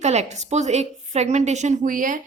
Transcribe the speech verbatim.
collect, suppose एक fragmentation हुई है